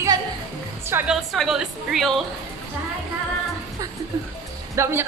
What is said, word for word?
Struggle, struggle is real. Dami niya